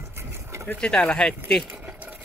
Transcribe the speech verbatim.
Nyt sitä lähettiin